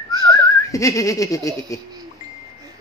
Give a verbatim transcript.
Hehehehe